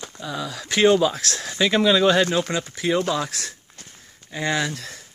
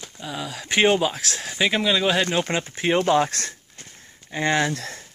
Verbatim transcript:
uh, P O box. I think I'm going to go ahead and open up a P O box and